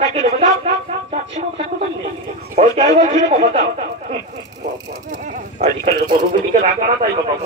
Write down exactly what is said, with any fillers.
তাকে বললাম যাচ্ছিল ঠাকুর বললে ওই যাই বলছিল কথা আজকালের বহু দিকে রাখা না তাই কথা